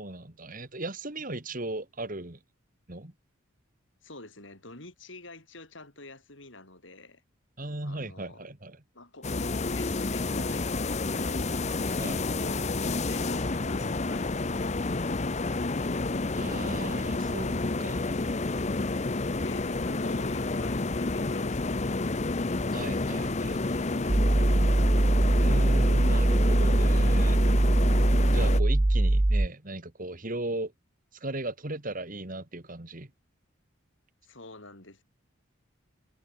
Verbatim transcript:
そうなんだ。えっと、休みは一応あるの？そうですね。土日が一応ちゃんと休みなので、ああー、あはいはいはの、いはい。まあ、こ、平日でも大体こう、はい。練習とかあるので、ああ、そうか。で、まあ、金曜とかにも行くんですけど、はいはいはい。うーん、なるほどね。じゃあ、こう、一気にね、何かこう、疲労、疲れが取れたらいいなっていう感じ。そうなんです。